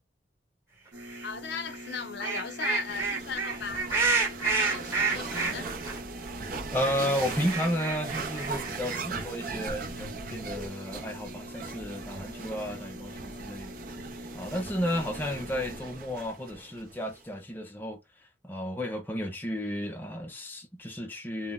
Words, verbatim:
好的 ，Alex， 那我们来聊一下呃兴趣爱好吧。呃，我平常呢就是会比较喜欢做一些比较普遍的爱好吧，像是打篮球啊、打羽毛球之类的。啊，但是呢，好像在周末啊，或者是假假期的时候，啊，我会和朋友去啊，就是去